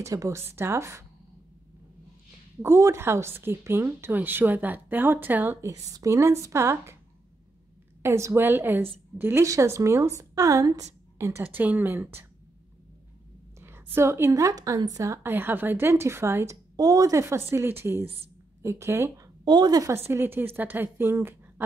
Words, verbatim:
Staff, good housekeeping to ensure that the hotel is spin and spark, as well as delicious meals and entertainment. So in that answer, I have identified all the facilities, okay, all the facilities that I think